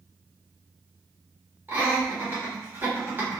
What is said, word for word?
(no speech)